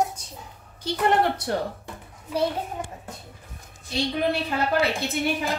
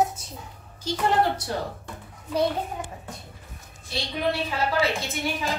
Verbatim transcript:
কি খেলা করছো? এইগুলো নিয়ে খেলা করে, কেচি নিয়ে খেলা